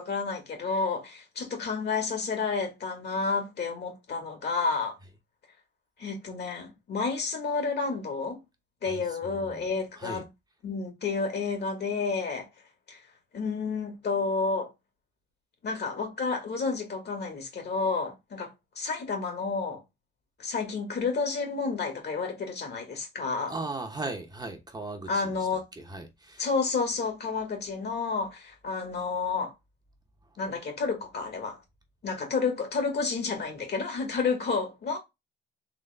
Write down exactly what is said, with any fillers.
わからないけど、ちょっと考えさせられたなって思ったのが、はい。えっとね、マイスモールランドっていマイスモーうルランド。映画はい。うん、っていう映画で、うーんと、なんかわからご存知かわかんないんですけど、なんか埼玉の最近クルド人問題とか言われてるじゃないですか。ああ、はい、はい。川口でしたっあの、け？はい。そうそうそう、川口の、あの、なんだっけ、トルコか、あれは。なんかトルコ、トルコ人じゃないんだけど、トルコの